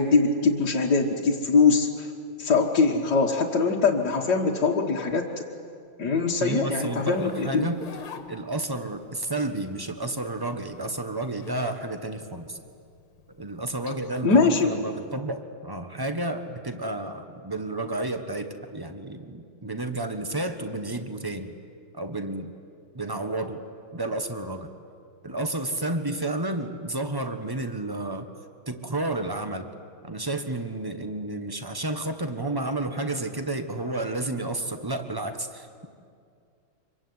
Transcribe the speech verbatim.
دي بتجيب مشاهدات، بتجيب فلوس، فاوكي خلاص. حتى لو انت حرفيا بتروج لحاجات سيئه، بس يعني انت حرفيا برضه في حاجة، الأثر السلبي مش الأثر الرجعي. الأثر الرجعي ده حاجة تانية خالص. الأثر الرجعي ده أنت ماشي. مثلا لما بتطبق اه حاجة بتبقى بالرجعية بتاعتها، يعني بنرجع للي فات وبنعيده تاني أو بن... بنعوضه. ده الأثر الرجعي. الأثر السلبي فعلا ظهر من ال- تكرار العمل. أنا شايف من إن مش عشان خاطر إن هم عملوا حاجة زي كده يبقى هو لازم يأثر، لا بالعكس.